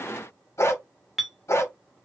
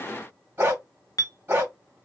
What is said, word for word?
(no speech)